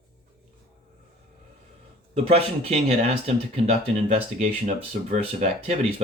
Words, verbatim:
The Prussian king had asked him to conduct an investigation of subversive activities,